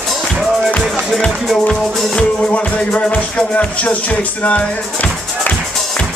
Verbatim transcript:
Alright, ladies and gentlemen, you know we're all going to do it. We want to thank you very much for coming out to Just Jake's tonight.